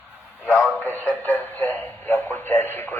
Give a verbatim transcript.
या उनके सेंटेंस हैं या कुछ ऐसी कोई